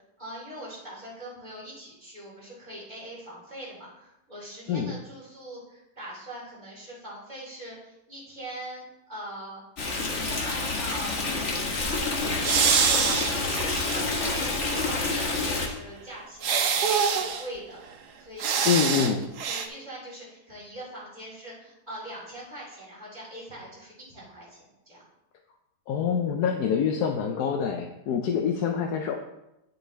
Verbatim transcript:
呃，因为我是打算跟朋友一起去，我们是可以 A A 房费的嘛。我十天的嗯，住宿打算可能是房费是一天，呃，一千块到一千块到两千块不等，就是价钱还挺贵的，所以嗯嗯，所以预算就是可能一个房间是呃两千块钱，然后这样 A 下来就是一千块钱这样。哦，那你的预算蛮高的哎，你这个一千块钱是